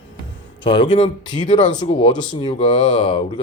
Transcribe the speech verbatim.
자, 여기는 did를 안 쓰고 was 쓴 이유가 우리가